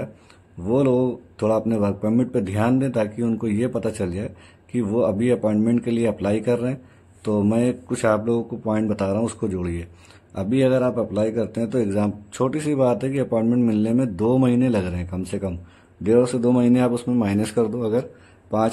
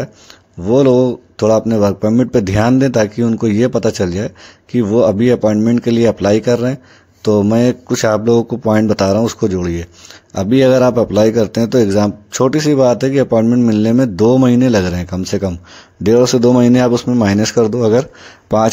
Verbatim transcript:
वो लोग थोड़ा अपने वर्क परमिट पे ध्यान दें ताकि उनको ये पता चल जाए कि वो अभी अपॉइंटमेंट के लिए अप्लाई कर रहे हैं। तो मैं कुछ आप लोगों को पॉइंट बता रहा हूँ, उसको जोड़िए। अभी अगर आप अप्लाई करते हैं तो एग्जाम, छोटी सी बात है कि अपॉइंटमेंट मिलने में दो महीने लग रहे हैं, कम से कम डेढ़ से दो महीने आप उसमें माइनस कर दो। अगर पाँच